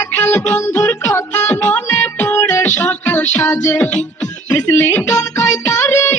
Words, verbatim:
রাখাল বন্ধুর কথা মনে পড়ে সকাল সাজে মিসলিটন কয় তারে